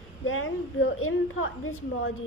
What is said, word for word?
Then we'll import this module.